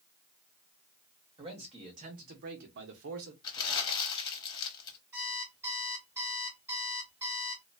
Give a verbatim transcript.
Kerensky attempted to break it by the force of...